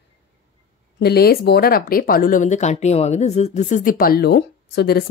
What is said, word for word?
இந்த lace border அப்படியே பல்லுல வந்து கண்டினியூ ஆகுது. This is the pallu. So there is